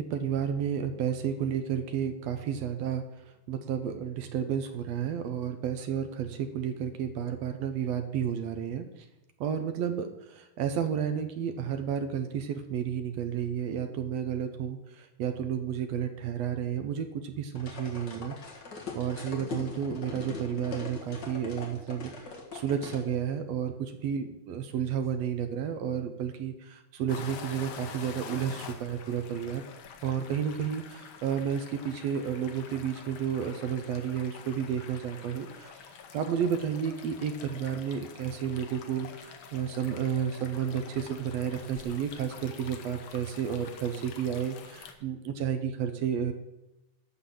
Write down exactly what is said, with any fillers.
परिवार में पैसे को लेकर के काफ़ी ज़्यादा मतलब डिस्टर्बेंस हो रहा है और पैसे और खर्चे को लेकर के बार-बार ना विवाद भी हो जा रहे हैं। और मतलब ऐसा हो रहा है ना कि हर बार गलती सिर्फ़ मेरी ही निकल रही है, या तो मैं गलत हूँ या तो लोग मुझे गलत ठहरा रहे हैं। मुझे कुछ भी समझ में नहीं आ रहा और सही बताऊँ तो मेरा जो परिवार है ना काफ़ी अ, मतलब सुलझ-सा गया है और कुछ भी अ, सुलझा हुआ नहीं लग रहा है, और बल्कि सुलझने की जगह काफ़ी ज़्यादा उलझ चुका है पूरा परिवार। और कहीं न कहीं अ, मैं इसके पीछे अ, लोगों के बीच में जो अ, समझदारी है उसको भी देखना चाहता हूँ। तो आप मुझे बताइए कि एक परिवार में कैसे लोगों को अ, सम अ, संबंध अच्छे से बनाए रखना चाहिए, ख़ास करके जब बात पैसे और खर्चे की आए। उम, चाहे कि खर्चे अ